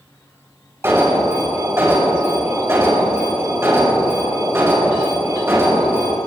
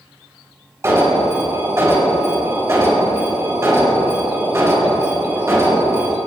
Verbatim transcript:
(no speech)